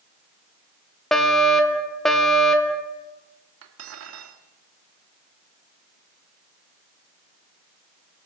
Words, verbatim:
(no speech)